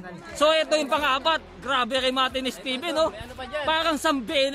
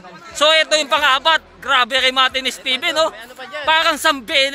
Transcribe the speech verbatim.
So ito yung pang-apat. Grabe kay Martin Steven, no? Parang sambi